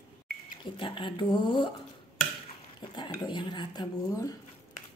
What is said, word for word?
Kita aduk. Kita aduk yang rata, Bun.